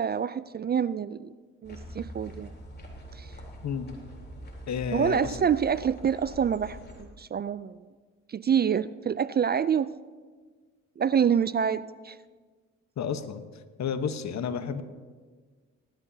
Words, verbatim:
واحد في المية من ال... من السي فود يعني. مم. هو انا آه، أص... اساسا في اكل كتير اصلا ما بحبوش عموما، كتير في الاكل العادي وفي الاكل اللي مش عادي. لا اصلا، آه، بصي انا بحب